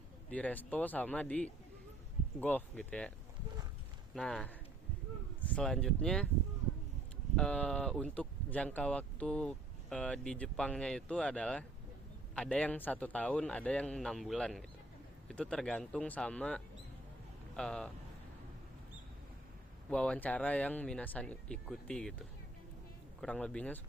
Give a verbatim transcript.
di resto sama di golf gitu ya. Nah selanjutnya uh, untuk jangka waktu uh, di Jepangnya itu adalah ada yang satu tahun, ada yang enam bulan gitu. Itu tergantung sama uh, wawancara yang minasan ikuti gitu. Kurang lebihnya